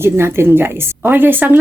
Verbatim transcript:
natin guys. Okay guys, ang